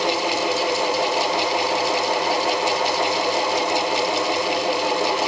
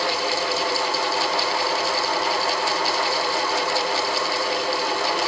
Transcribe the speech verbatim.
(no speech)